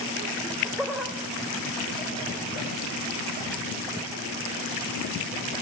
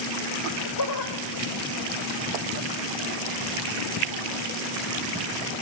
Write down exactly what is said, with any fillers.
(no speech)